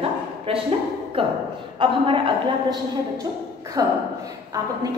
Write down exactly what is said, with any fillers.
प्रश्न क। अब हमारा अगला प्रश्न है बच्चों ख। आप अपने